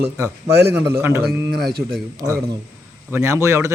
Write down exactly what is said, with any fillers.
വയലും കണ്ടല്ലോ, ഇങ്ങനെ അയച്ചു വിട്ടേക്കും, അവിടെ കിടന്നോളൂ. അപ്പോൾ ഞാൻ പോയി അവിടെ